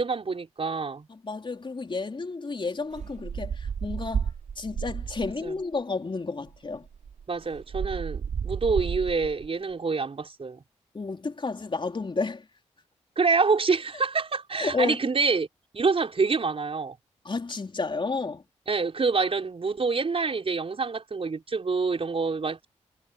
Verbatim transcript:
만 보니까. 아 맞아요. 그리고 예능도 예전만큼 그렇게 뭔가 진짜 맞아요. 재밌는 거가 없는 것 같아요. 맞아요. 저는 무도 이후에 예능 거의 안 봤어요. 어 어떡하지? 나도인데. 그래요 혹시? 아니 어. 근데 이런 사람 되게 많아요. 아 진짜요? 예. 그 막 이런 무도 옛날 이제 영상 같은 거 유튜브 이런 거 막